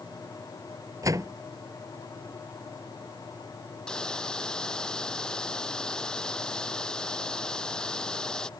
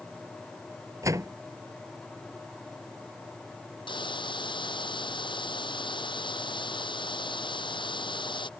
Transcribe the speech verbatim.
(no speech)